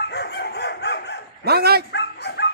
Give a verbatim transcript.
Vâng ơi.